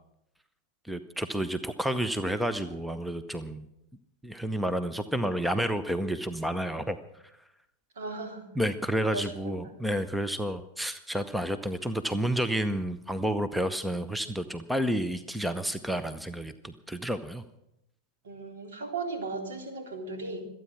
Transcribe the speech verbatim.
이제 저도 이제 독학 위주로 해가지고 아무래도 좀 흔히 말하는 속된 말로 야매로 배운 게 좀 많아요. 아, 네, 그래가지고, 네, 그래서 제가 좀 아쉬웠던 게 좀 더 전문적인 방법으로 배웠으면 훨씬 더 좀 빨리 익히지 않았을까라는 생각이 또 들더라고요. 음, 학원이 맞으시는 분들이